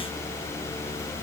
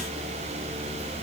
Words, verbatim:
(no speech)